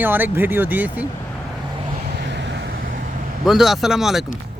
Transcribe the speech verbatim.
অনেক ভিডিও দিয়েছি। বন্ধু আসসালামু আলাইকুম।